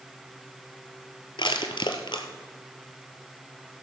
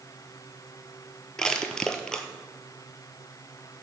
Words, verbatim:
(no speech)